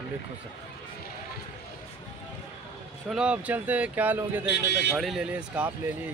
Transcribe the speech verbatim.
देखो सर, चलो अब चलते, क्या लोगे देख लेते, गाड़ी ले ली, स्कार्फ ले ली।